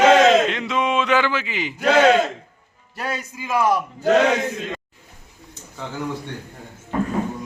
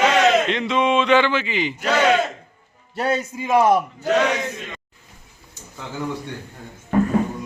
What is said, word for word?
हिंदू धर्म की जय श्री राम। जय श्री राम। काका नमस्ते।